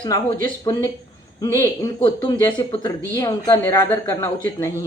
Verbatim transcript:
ना हो, जिस पुण्य ने इनको तुम जैसे पुत्र दिए उनका निरादर करना उचित नहीं है।